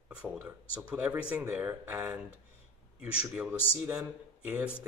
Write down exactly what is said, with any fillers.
folder. So put everything there and you should be able to see them if